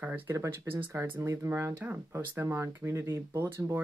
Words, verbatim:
cards, get a bunch of business cards and leave them around town. Post them on community bulletin boards.